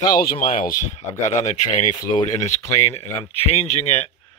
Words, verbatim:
thousand miles I've got on the tranny fluid, and it's clean, and I'm changing it